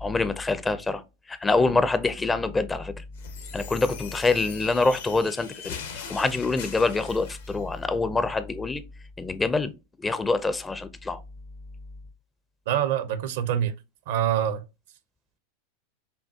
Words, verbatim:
عمري ما تخيلتها بصراحه. انا اول مره حد يحكي لي عنه بجد على فكره. انا كل ده كنت متخيل ان اللي انا رحته هو ده سانت كاترين، ومحدش بيقول ان الجبل بياخد وقت في الطلوع. انا اول مره حد يقول لي ان الجبل بياخد وقت اصلا عشان تطلعه. لا لا، ده قصة تانية. آه